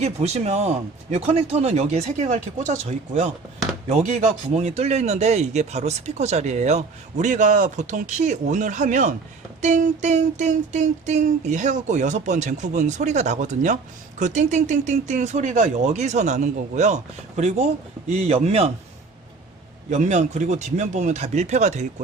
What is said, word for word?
여기 보시면 이 커넥터는 여기에 세 개가 이렇게 꽂아져 있고요. 여기가 구멍이 뚫려 있는데 이게 바로 스피커 자리예요. 우리가 보통 키 온을 하면 띵띵띵띵띵 해갖고 여섯 번 젠쿱은 소리가 나거든요. 그 띵띵띵띵띵 소리가 여기서 나는 거고요. 그리고 이 옆면 옆면 그리고 뒷면 보면 다 밀폐가 되어 있고요.